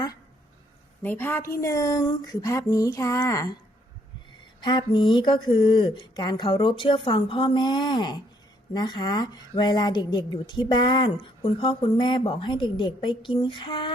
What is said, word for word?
ในภาพที่หนึ่งคือภาพนี้ค่ะภาพนี้ก็คือการเคารพเชื่อฟังพ่อแม่นะคะเวลาเด็กๆอยู่ที่บ้านคุณพ่อคุณแม่บอกให้เด็กๆไปกินข้าว